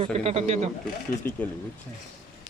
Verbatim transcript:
Critically বুঝছেন।